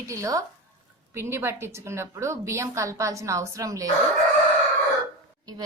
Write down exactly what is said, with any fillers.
వీటిలో పిండి పట్టించుకున్నప్పుడు బియ్యం కలపాల్సిన అవసరం లేదు.